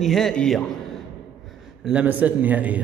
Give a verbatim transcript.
نهائية، اللمسات النهائية.